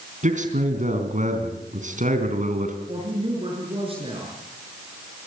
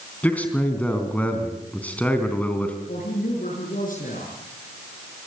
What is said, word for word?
Dick sprang down gladly, but staggered a little at first. For he knew where he was now.